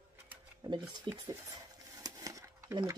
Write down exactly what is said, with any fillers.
Let me just fix it. Let me